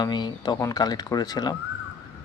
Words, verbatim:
আমি তখন কালেক্ট করেছিলাম।